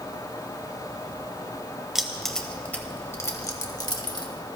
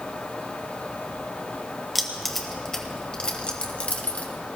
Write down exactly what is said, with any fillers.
(no speech)